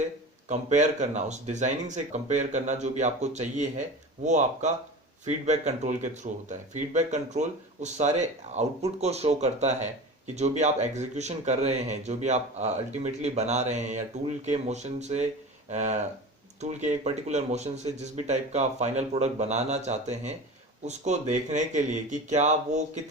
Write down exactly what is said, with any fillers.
Compare करना, उस designing से कंपेयर करना जो भी आपको चाहिए है, वो आपका फीडबैक कंट्रोल के थ्रू होता है। फीडबैक कंट्रोल उस सारे आउटपुट को शो करता है कि जो भी आप एग्जीक्यूशन कर रहे हैं, जो भी आप अल्टीमेटली बना रहे हैं, या टूल के मोशन से टूल के एक पर्टिकुलर मोशन से जिस भी टाइप का आप फाइनल प्रोडक्ट बनाना चाहते हैं, उसको देखने के लिए कि क्या वो कित